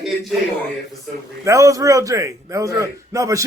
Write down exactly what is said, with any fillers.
in jail here for some reason. That was real Jay. That was right. real. No, but she